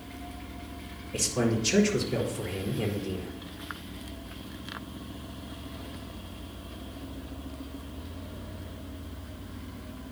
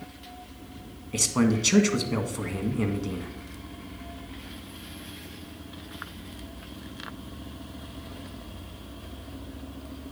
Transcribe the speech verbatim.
A splendid church was built for him in Medina.